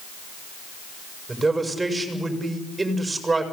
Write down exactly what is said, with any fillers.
The devastation would be indescribable.